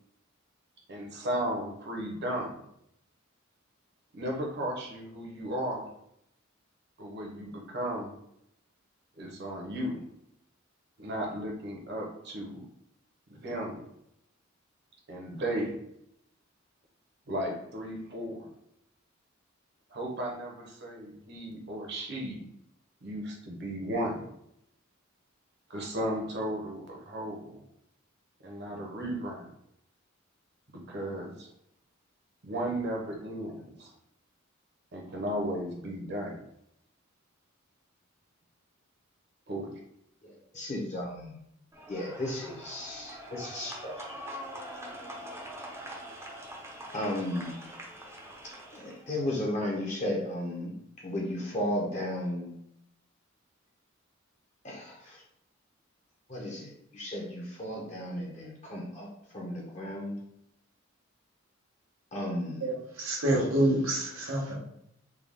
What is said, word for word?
and sound freedom. Never cost you who you are, but what you become is on you, not looking up to them and they, like three, four. Hope I never say he or she used to be one. The sum total of whole and not a rerun, because one never ends and can always be done. Poetry. Yeah, this is um, yeah, this is this is special. Um, there was a line you said, um, when you fall down. What is it? You said you fall down and then come up from the ground. Um, still lose something.